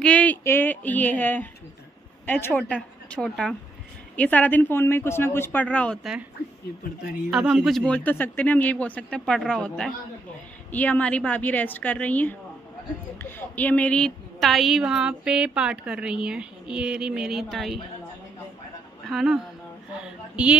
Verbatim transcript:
ये ये है ए छोटा छोटा, ये सारा दिन फोन में कुछ ना कुछ पढ़ रहा होता है। ये पढ़ता नहीं है। अब हम कुछ बोल तो सकते नहीं, हम यही बोल सकते हैं पढ़ रहा होता है। ये हमारी भाभी रेस्ट कर रही हैं। ये मेरी ताई वहाँ पे पाठ कर रही हैं। ये रही मेरी ताई, हाँ ना। ये